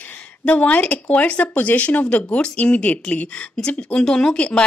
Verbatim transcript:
The wire acquires the possession of the goods immediately. जब उन दोनों के